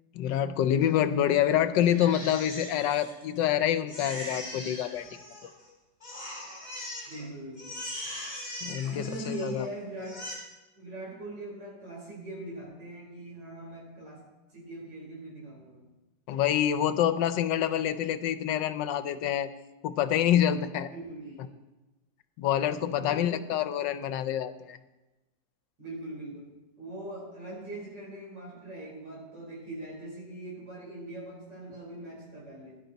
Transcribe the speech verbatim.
विराट कोहली भी बहुत बढ़िया। विराट कोहली तो मतलब इसे एरा ये तो एरा ही उनका है, विराट कोहली का बैटिंग का तो उनके मतलब सबसे यही ज्यादा। है विराट विराट कोहली अपना क्लासिक गेम दिखाते हैं कि हाँ मैं क्लासिक गेम खेल के फिर दिखाऊंगा। वही, वो तो अपना सिंगल डबल लेते लेते इतने रन बना देते हैं, वो पता ही नहीं चलता है। बिल्कुल बिल्कुल बॉलर्स को पता भी नहीं लगता और वो रन बना दे जाते हैं। बिल्कुल बिल्कुल। वो रन चेज करने के मास्टर है, एक बात तो देखी जाए, जैसे कि एक बार इंडिया पाकिस्तान का अभी मैच था पहले,